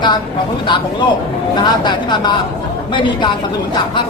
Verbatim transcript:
การของผู้ศึกษาของโลกนะฮะแต่ที่ผ่านมาไม่มีการสนับสนุนจากภาค